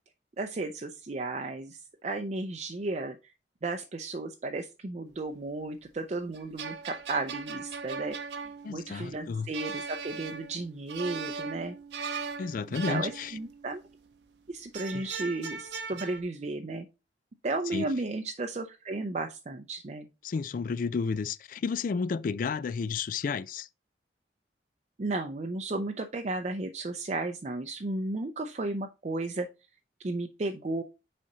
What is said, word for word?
Das redes sociais, a energia das pessoas parece que mudou muito, está todo mundo muito capitalista, né, muito Exato. financeiro, só querendo dinheiro, né. Então, Exatamente. assim, tá difícil para Sim. gente sobreviver, né. Até o meio Sim. ambiente está sofrendo bastante, né. Sem sombra de dúvidas. E você é muito apegada a redes sociais? Não, eu não sou muito apegada a redes sociais não, isso nunca foi uma coisa que me pegou,